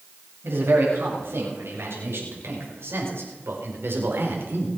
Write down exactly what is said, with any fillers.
It is a very common thing for the imagination to paint from the senses, both in the visible and in